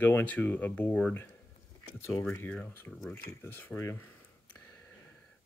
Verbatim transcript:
go into a board that's over here. I'll sort of rotate this for you.